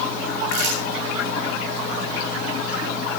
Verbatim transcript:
(no speech)